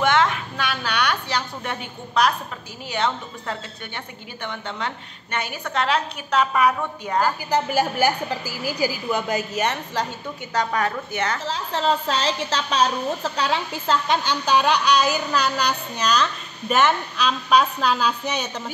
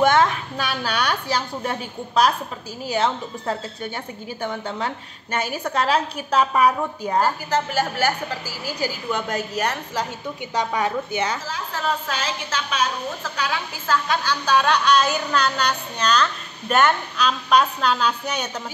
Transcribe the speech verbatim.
buah nanas yang sudah dikupas seperti ini ya, untuk besar kecilnya segini teman-teman. Nah ini sekarang kita parut ya, kita belah-belah seperti ini jadi dua bagian. Setelah itu kita parut ya. Setelah selesai kita parut, sekarang pisahkan antara air nanasnya dan ampas nanasnya ya teman-teman.